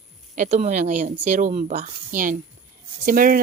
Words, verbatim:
Ito muna ngayon, si Roomba. Yan. Kasi meron